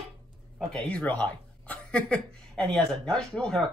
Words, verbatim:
Okay, he's real high. And he has a nice new haircut.